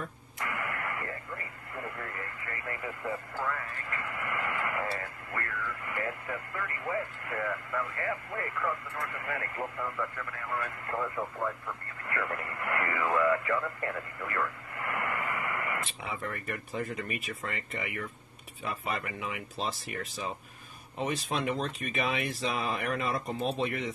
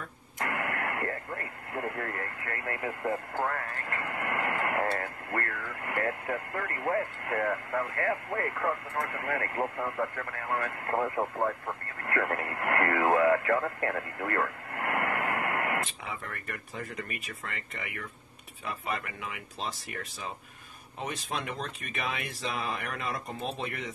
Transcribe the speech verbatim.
Yeah, great. Good to hear you, A J. Name is uh, Frank, and we're at uh, thirty West, uh, about halfway across the North Atlantic. Lufthansa German Airlines commercial flight from Munich, Germany to uh, John F. Kennedy, New York. Uh, very good. Pleasure to meet you, Frank. Uh, you're uh, five and nine plus here, so always fun to work you guys. Uh, Aeronautical Mobile, you're the